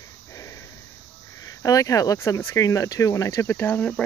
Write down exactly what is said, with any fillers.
I like how it looks on the screen though too when I tip it down and it